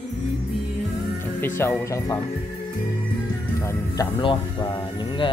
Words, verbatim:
official của sản phẩm và chậm luôn, và những